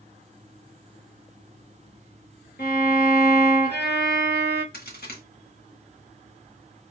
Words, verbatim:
(no speech)